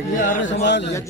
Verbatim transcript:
Arya Samaj